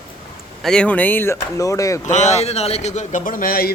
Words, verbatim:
ਅਜੇ ਹੁਣੇ ਹੀ ਲੋਡ ਹੋਏ ਉੱਤੇ। ਹਾਂ ਇਹਦੇ ਨਾਲ ਇੱਕ ਗੱਬਣ ਮੈਂ ਆਈ